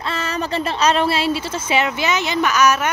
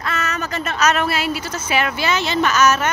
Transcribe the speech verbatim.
Uh, magandang araw ngayon dito sa Serbia. Yan, maaraw.